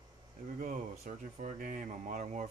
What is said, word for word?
Here we go, searching for a game on Modern Warfare.